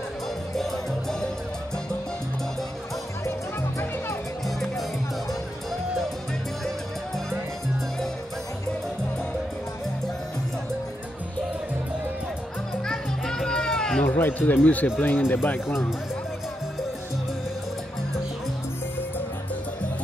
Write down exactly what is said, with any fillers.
No, right to the music playing in the background.